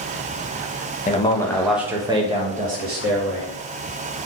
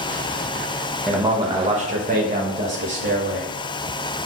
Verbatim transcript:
In a moment, I watched her fade down the dusky stairway.